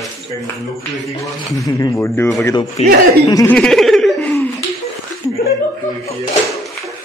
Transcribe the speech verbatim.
Kayak beluk lagi gua. Bodoh pakai topi.